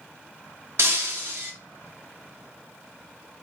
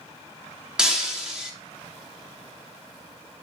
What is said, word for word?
(no speech)